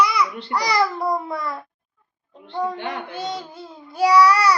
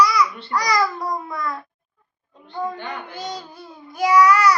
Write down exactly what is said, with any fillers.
Terus itu. Terus kita apa itu?